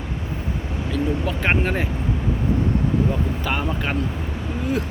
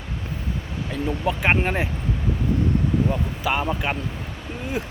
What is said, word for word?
ไอ้หนุ่มมากันกันเนี่ยหรือว่าคุณตามากัน